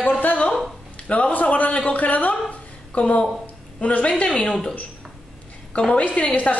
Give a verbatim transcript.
Cortado, lo vamos a guardar en el congelador como unos veinte minutos. Como veis, tienen que estar